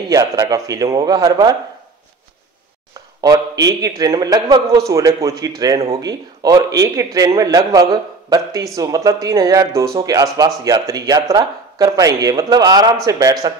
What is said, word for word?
यात्रा का फीलिंग होगा हर बार। और एक ही ट्रेन में लगभग वो सोलह कोच की ट्रेन होगी और एक ही ट्रेन में लगभग बत्तीस सौ मतलब तीन हजार दो सौ के आसपास यात्री यात्रा कर पाएंगे, मतलब आराम से बैठ सकते